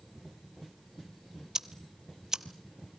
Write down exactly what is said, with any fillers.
(no speech)